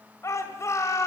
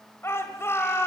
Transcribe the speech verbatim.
(no speech)